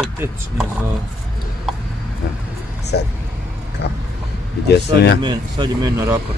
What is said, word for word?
Faktycznie, no. Sad. Idzie sobie. Sadimy na raport.